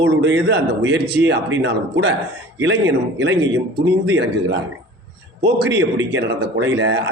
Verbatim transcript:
அவளுடையது அந்த முயற்சியே அப்படின்னாலும் கூட இளைஞனும் இளைஞையும் துணிந்து இறங்குகிறார்கள். போக்கிரியை பிடிக்க நடந்த கொலையில்